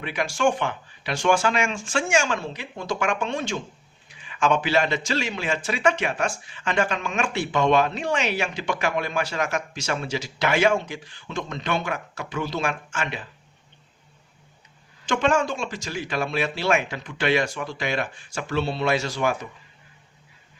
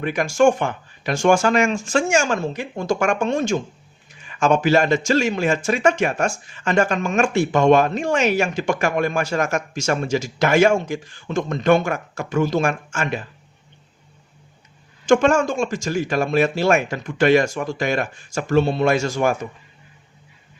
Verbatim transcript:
Berikan sofa dan suasana yang senyaman mungkin untuk para pengunjung. Apabila Anda jeli melihat cerita di atas, Anda akan mengerti bahwa nilai yang dipegang oleh masyarakat bisa menjadi daya ungkit untuk mendongkrak keberuntungan Anda. Cobalah untuk lebih jeli dalam melihat nilai dan budaya suatu daerah sebelum memulai sesuatu.